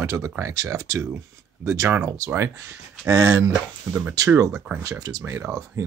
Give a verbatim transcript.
of the crankshaft to the journals, right? And the material the crankshaft is made of. You